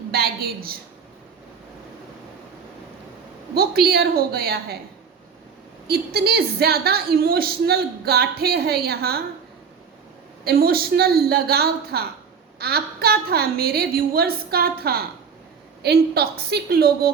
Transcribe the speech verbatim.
Baggage, वो clear हो गया है। इतनी ज्यादा इमोशनल गांठें हैं यहाँ, इमोशनल लगाव था, आपका था, मेरे व्यूअर्स का था इन टॉक्सिक लोगों